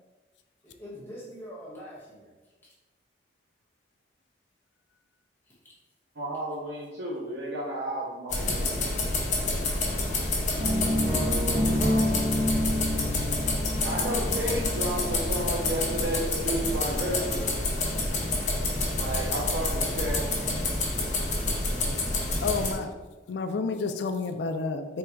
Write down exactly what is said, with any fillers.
It's this year or last year. On Halloween too, they got an album on. I heard Page dropped a song yesterday to do my Christmas. Like, I fucking said. Oh, my, my roommate just told me about a